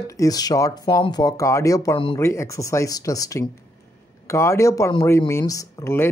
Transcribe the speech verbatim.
is short form for cardiopulmonary exercise testing. Cardiopulmonary means related